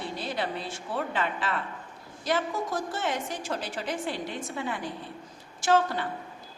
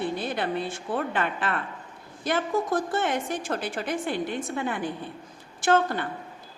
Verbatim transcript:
ने रमेश को डांटा। ये आपको खुद को ऐसे छोटे छोटे सेंटेंस बनाने हैं। चौंकना,